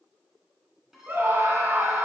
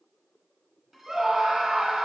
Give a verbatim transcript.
(no speech)